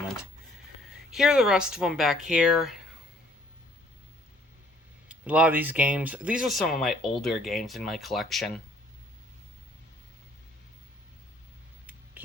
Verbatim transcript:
Here are the rest of them back here. A lot of these games, these are some of my older games in my collection.